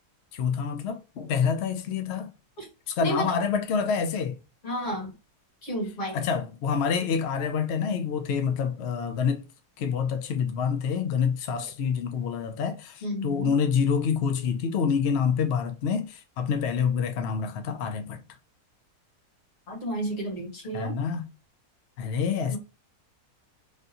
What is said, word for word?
क्यों था मतलब? वो पहला था इसलिए था। उसका नहीं नाम मतलब। आर्यभट्ट क्यों रखा है ऐसे? हाँ। क्यों वाई? अच्छा, वो हमारे एक आर्यभट्ट है ना, एक वो थे मतलब अ, गणित के बहुत अच्छे विद्वान थे, गणित शास्त्री जिनको बोला जाता है। तो हम्म। उन्होंने जीरो की खोज की थी, तो उन्हीं के नाम पे भारत ने अपने पहले उपग्रह का नाम रखा था आर्यभट्ट। हाँ, तुम्हारी जी की तो बड़ी अच्छी है है यार। ना? अरे ऐस-